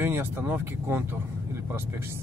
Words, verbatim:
В районе остановки Контур или проспект